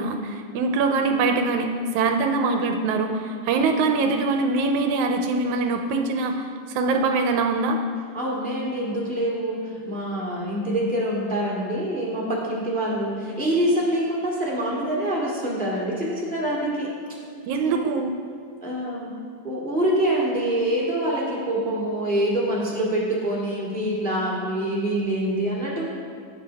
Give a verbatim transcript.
ఇంట్లో గానీ, బయట గానీ శాంతంగా మాట్లాడుతున్నారు. అయినా కానీ ఎదుటి వాళ్ళు మీ మీదే అరిచి మిమ్మల్ని నొప్పించిన సందర్భం ఏదైనా ఉందా? ఆ! ఉన్నాయండి. ఎందుకు లేవు. మా ఇంటి దగ్గర ఉంటారండి. మా పక్కింటి వాళ్ళు ఏ రీజన్ లేకుండా సరే మా మీదనే అరుస్తుంటారండి. చిన్న చిన్న దానికి. ఎందుకు? ఆహ్, ఊ ఊరికే అండి. ఏదో వాళ్ళకి కోపము, ఏదో మనసులో పెట్టుకొని వీళ్ళా, వీ వీళ్ళేంది అన్నట్టు